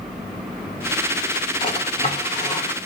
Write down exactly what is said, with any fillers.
(no speech)